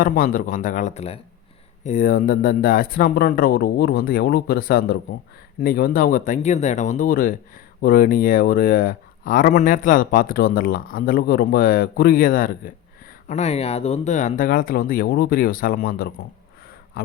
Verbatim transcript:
சாதாரணமாக இருந்திருக்கும் அந்த காலத்தில். இது வந்து இந்த இந்த அஸ்தினாபுரம்ன்ற ஒரு ஊர் வந்து எவ்வளோ பெருசாக இருந்திருக்கும். இன்றைக்கி வந்து அவங்க தங்கியிருந்த இடம் வந்து ஒரு ஒரு நீங்கள் ஒரு அரை மணி நேரத்தில் அதை பார்த்துட்டு வந்துடலாம். அந்தளவுக்கு ரொம்ப குறுகியதாக இருக்குது. ஆனால் அது வந்து அந்த காலத்தில் வந்து எவ்வளோ பெரிய விசாலமாக இருந்திருக்கும்.